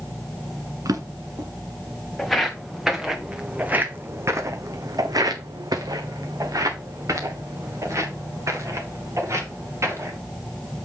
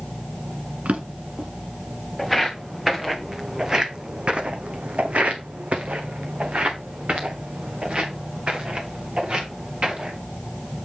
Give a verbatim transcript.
(no speech)